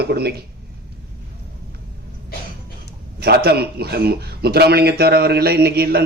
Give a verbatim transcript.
கொடுமைக்கு. சாத்தா முத்துராமலிங்க தேவர் அவர்களை இன்னைக்கு எல்லாம்